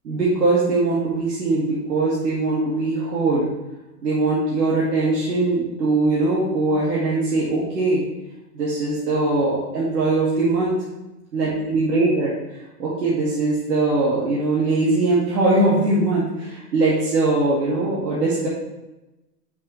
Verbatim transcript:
because they want to be seen, because they want to be heard. They want your attention to, you know, go ahead and say, okay, this is the employee of the month. Let's celebrate it. Okay, this is the, you know, lazy employee of the month. Let's, uh, you know, discuss.